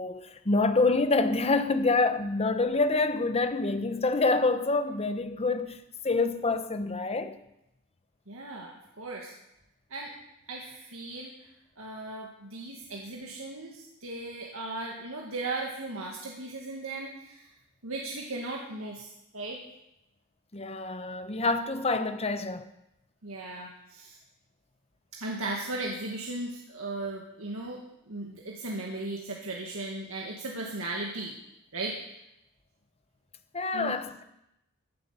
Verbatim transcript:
Not only that they are they are not only are they are good at making stuff, they are also very good salesperson, right? Yeah, of course. And I feel uh, these exhibitions, they are, you know, there are a few masterpieces in them which we cannot miss, right? Yeah, we have to find the treasure. Yeah. And that's what exhibitions, uh, you know, mm, it's a memory, it's a tradition, and it's a personality, right? Yeah,